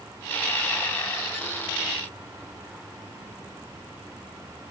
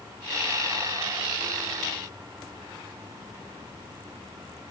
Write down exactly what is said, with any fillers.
(no speech)